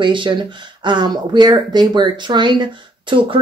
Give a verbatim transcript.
situation um, where they were trying to create